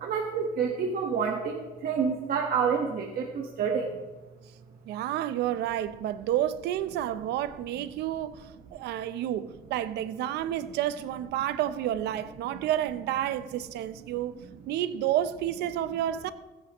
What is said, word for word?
And I feel guilty for wanting things that aren't related to studying. Yeah, you're right. But those things are what make you uh, you. Like the exam is just one part of your life, not your entire existence. You need those pieces of yourself.